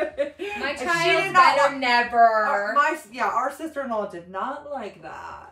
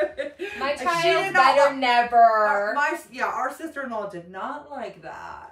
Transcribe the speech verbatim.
My child better like, never. Our, my, yeah, our sister-in-law did not like that.